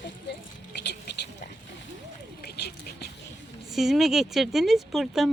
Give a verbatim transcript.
Küçük küçük. Küçük küçük. Siz mi getirdiniz burada mı?